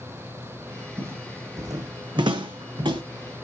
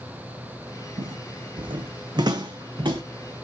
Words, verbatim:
(no speech)